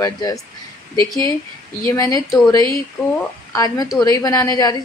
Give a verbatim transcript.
जबरदस्त। देखिए ये मैंने तोरई को, आज मैं तोरई बनाने जा रही